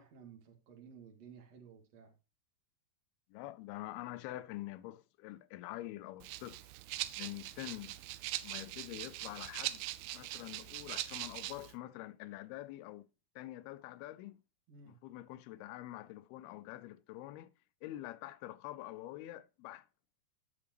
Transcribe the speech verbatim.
احنا مفكرين والدنيا حلوه وبتاع. لا ده انا أنا شايف ان بص ال- العيل او الطفل من سن ما يبتدي يطلع لحد مثلا نقول عشان ما نقفرش مثلا الاعدادي او تانية تالتة اعدادي، مم. المفروض ما يكونش بيتعامل مع تليفون او جهاز الكتروني الا تحت رقابة ابوية بحت.